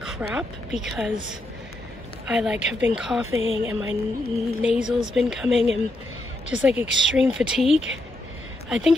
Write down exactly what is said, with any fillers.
crap because I like have been coughing and my nasal's been coming and just like extreme fatigue. I think